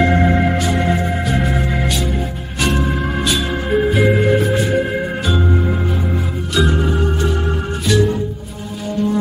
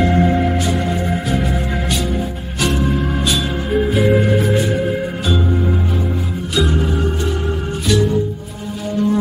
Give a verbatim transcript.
(no speech)